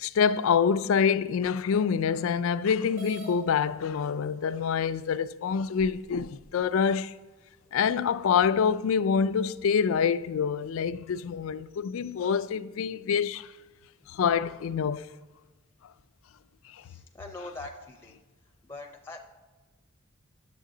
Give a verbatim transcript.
Step outside in a few minutes and everything will go back to normal. The noise, the responsibilities, the rush, and a part of me want to stay right here. Like this moment could be paused if we wish hard enough. I know that feeling, but I